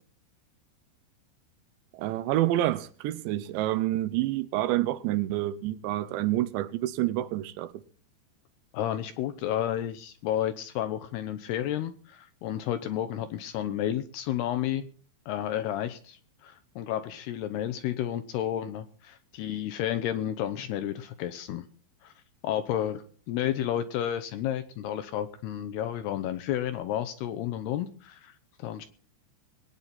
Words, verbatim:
Äh, hallo Roland, grüß dich. Ähm, wie war dein Wochenende? Wie war dein Montag? Wie bist du in die Woche gestartet? Ah, nicht gut. Äh, ich war jetzt zwei Wochen in den Ferien und heute Morgen hat mich so ein Mail-Tsunami äh, erreicht. Unglaublich viele Mails wieder und so. Ne? Die Ferien gehen dann schnell wieder vergessen. Aber ne, die Leute sind nett und alle fragten, ja, wie waren deine Ferien, wo warst du und und und. Dann